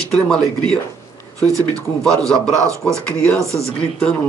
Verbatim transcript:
extrema alegria. Foi recebido com vários abraços, com as crianças gritando